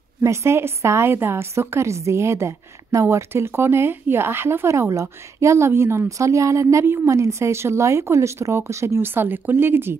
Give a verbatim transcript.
مساء السعادة على السكر الزيادة. نورت القناة يا أحلى فراولة. يلا بينا نصلي على النبي وما ننساش اللايك والاشتراك عشان يوصل لك كل جديد.